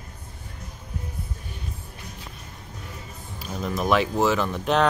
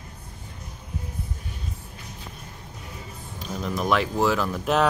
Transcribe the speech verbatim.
And then the light wood on the dash.